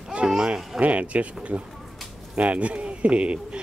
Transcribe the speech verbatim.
Si Maya. Ayan, just go. Ayan.